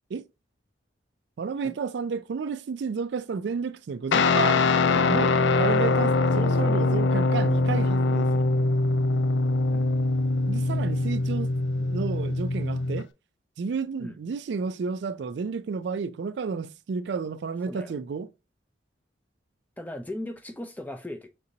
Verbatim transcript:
えパラメータさんでこのレッスン中に増加した全力値のごじゅっパーセントのパラメータ上昇量増加がにかい発生する。で、さらに成長の条件があって、自分自身を使用した後、全力の場合、このカードのスキルカードのパラメータ値をご。ただ、全力値コストが増えて